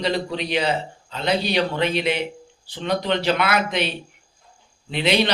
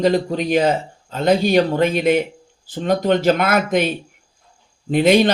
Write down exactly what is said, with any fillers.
எங்களுக்குரிய அழகிய முறையிலே சுன்னத்துல் ஜமாஅத்தை நிலைநாட்ட